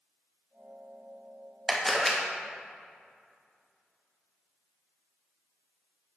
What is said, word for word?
(no speech)